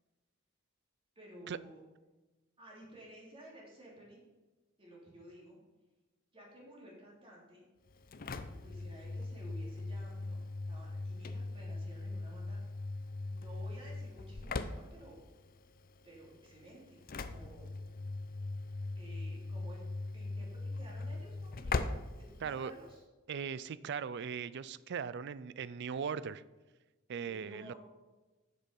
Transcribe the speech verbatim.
Cla- es lo que yo digo, ya que murió el cantante, pues era de que se hubiese ya, ¿no? La banda, y mira, renacieron en una banda, no voy a decir muchísimo mejor, pero, pero excelente, como, eh, como en, en qué fue que quedaron ellos, porque eh, Claro, cuéntanos, eh, sí, claro, eh, ellos quedaron en, en New Order. Eh, lo-